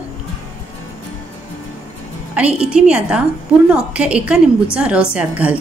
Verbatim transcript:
आणि इथे मी आता पूर्ण अख्ख्या एका लिंबूचा रस यात घालते.